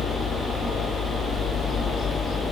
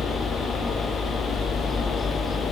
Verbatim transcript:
(no speech)